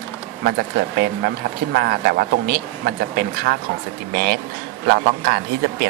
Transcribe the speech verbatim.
มันจะเกิดเป็นไม้บรรทัดขึ้นมาแต่ว่าตรงนี้มันจะเป็นค่าของเซนติเมตรเราต้องการที่จะเปลี่ยน